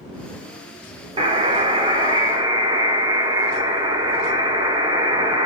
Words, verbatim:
(no speech)